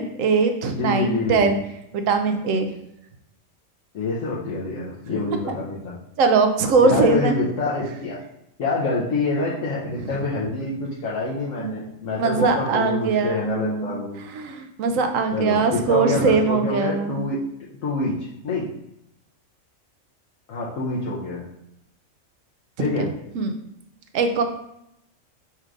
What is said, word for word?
eight, nine, ten, vitamin A. ये सब होती है यार, ये मुझे पता नहीं था। चलो अब स्कोर सेम है। क्या गलती है ना, इतना में हल्दी कुछ कढ़ाई नहीं मैंने। मजा आ गया, मजा आ गया, स्कोर सेम हो गया। टू टू ईच नहीं, हाँ टू ईच हो गया। ठीक है, एक